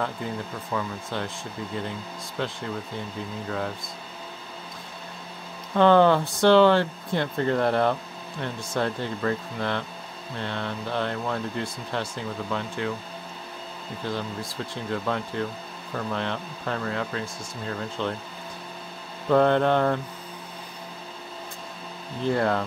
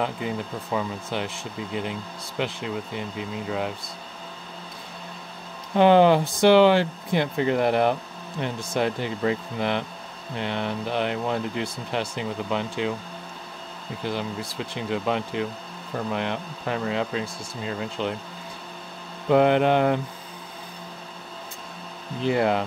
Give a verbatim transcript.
Not getting the performance I should be getting, especially with the NVMe drives. Uh, so I can't figure that out and decided to take a break from that. And I wanted to do some testing with Ubuntu because I'm going to be switching to Ubuntu for my primary operating system here eventually. But, uh, yeah.